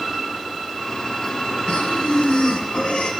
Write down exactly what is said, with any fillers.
(no speech)